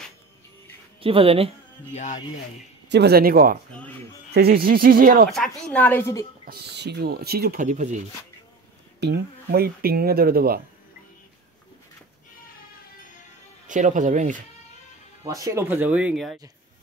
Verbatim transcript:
Chi phải ni? Ya ni ai. Chi phải ni ko? Si si si si si lo. Sa chi na le si di. Si ju si ju phadi phadi. Ping mai ping ga do do ba. Se lo phada beng. Wa se lo phada beng ai.